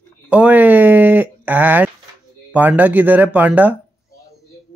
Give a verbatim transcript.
ओए पांडा किधर है पांडा?